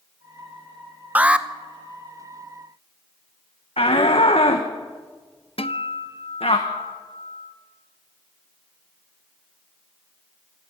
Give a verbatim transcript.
Ah!